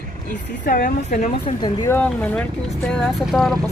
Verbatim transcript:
Y sí sabemos, tenemos entendido, don Manuel, que usted hace todo lo posible